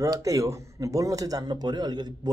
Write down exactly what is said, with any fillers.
र त्यही हो बोल्न चाहिँ जान्नु पर्यो अलिकति